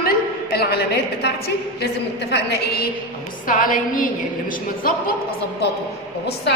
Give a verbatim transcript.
العلامات بتاعتي لازم اتفقنا ايه؟ ابص على يميني اللي مش متظبط اظبطه، ببص